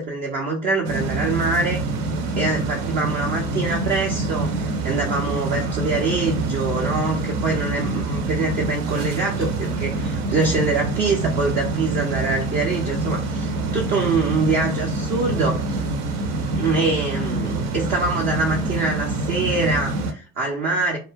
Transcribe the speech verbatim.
Prendevamo il treno per andare al mare e partivamo la mattina presto e andavamo verso Viareggio, no? Che poi non è per niente ben collegato perché bisogna scendere a Pisa, poi da Pisa andare al Viareggio, insomma tutto un, un viaggio assurdo e, e stavamo dalla mattina alla sera al mare.